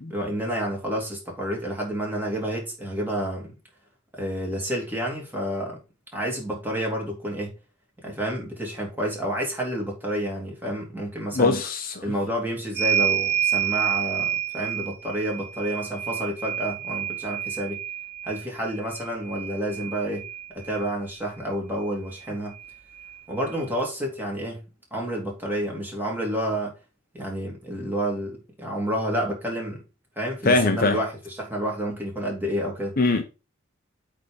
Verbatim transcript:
بما ان انا يعني خلاص استقريت الى حد ما ان انا هجيبها هيتس هجيبها آه، لاسلكي يعني. فعايز البطارية برضو تكون ايه يعني فاهم بتشحن كويس، او عايز حل البطارية يعني فاهم. ممكن مثلا بص الموضوع بيمشي ازاي لو سماعة فاهم ببطارية بطارية مثلا فصلت فجأة وانا مكنتش عامل حسابي؟ هل في حل مثلا، ولا لازم بقى ايه اتابع عن الشحن اول باول واشحنها؟ وبرضه متوسط يعني ايه عمر البطارية، مش العمر اللي هو يعني اللي هو ال- يعني عمرها، لا بتكلم فاهم في فاهم الاستخدام فاهم الواحد، في الشحنة الواحدة ممكن يكون قد ايه او كده. امم